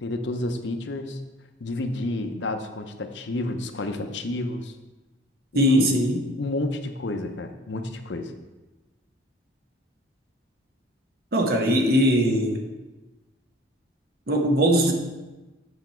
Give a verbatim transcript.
entender todas as features, dividir dados quantitativos, desqualitativos, Sim, sim. um monte de coisa, cara, um monte de coisa. Não, cara, e, e o bom dos